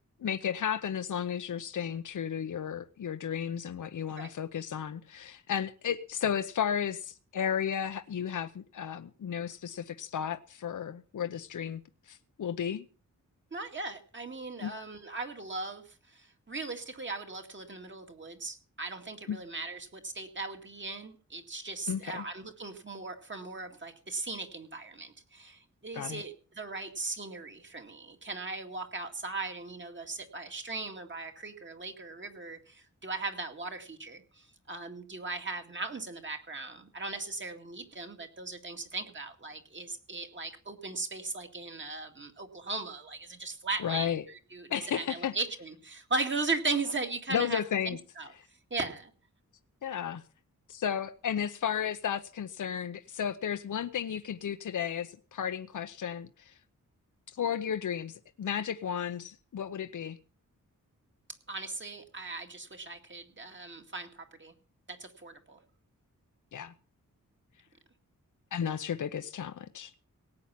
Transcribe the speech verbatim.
make it happen as long as you're staying true to your your dreams and what you want to Right. focus on. And it, so as far as area, you have um, no specific spot for where this dream f- will be? Not yet. I mean, um, I would love realistically, I would love to live in the middle of the woods. I don't think it really matters what state that would be in. It's just uh, Okay, I'm looking for more for more of like the scenic environment. Is got it. it the right scenery for me? Can I walk outside and, you know, go sit by a stream or by a creek or a lake or a river? Do I have that water feature? Um, do I have mountains in the background? I don't necessarily need them, but those are things to think about. Like, is it like open space like in um, Oklahoma? Like, is it just flat land Right. or do, does it have elevation? Like, those are things that you kind of Those are have to think things. about. Yeah. Yeah. So, and as far as that's concerned, so if there's one thing you could do today as a parting question toward your dreams, magic wand, what would it be? Honestly, I, I just wish I could um, find property that's affordable. Yeah. And that's your biggest challenge.